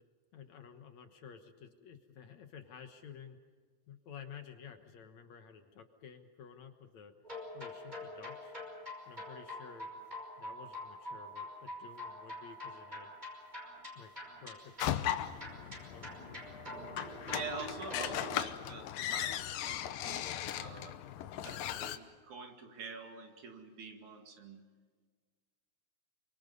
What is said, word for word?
I, I don't, I'm not sure. Is it, if, if it has shooting, well, I imagine, yeah, because I remember I had a duck game growing up with the, where you shoot the ducks, and I'm pretty sure that wasn't mature, but a Doom would be because it had, like, graphics. Yeah, also, like, the, uh, going to hell and killing demons and